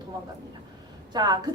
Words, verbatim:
도망갑니다. 자, 그